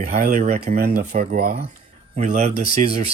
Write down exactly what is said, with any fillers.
We highly recommend the foie gras. We love the Caesar